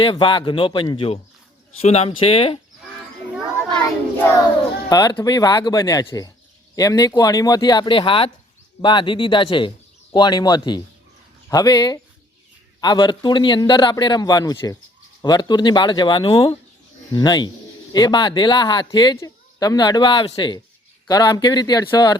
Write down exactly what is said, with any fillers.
વાઘનો પંજો. શું નામ છે? અર્થ ભાઈ વાઘ બન્યા છે. એમની કોણીમાંથી આપણે હાથ બાંધી દીધા છે કોણીમાંથી. હવે આ વર્તુળની અંદર આપણે રમવાનું છે, વર્તુળની બહાર જવાનું નહીં. એ બાંધેલા હાથે જ તમને અડવા આવશે. કરો આમ કેવી રીતે અડશો? અર્થ